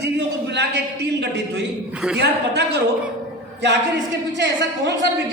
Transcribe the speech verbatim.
टीवियों को बुला के एक टीम गठित हुई कि यार पता करो कि आखिर इसके पीछे ऐसा कौन सा